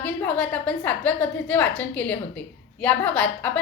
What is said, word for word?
मागील भागात आपण सातव्या कथेचे वाचन केले होते. या भागात आपण